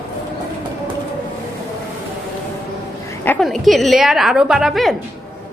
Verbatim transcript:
এখন কি লেয়ার আরো বাড়াবেন?